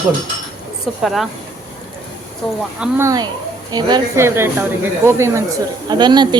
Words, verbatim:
ಸೂಪರಾ? So ಅಮ್ಮ ever favourite ಅವರಿಗೆ ಗೋಬಿ ಮಂಚೂರಿ, ಅದನ್ನು